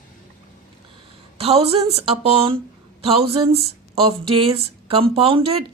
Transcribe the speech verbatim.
Thousands upon thousands of days compounded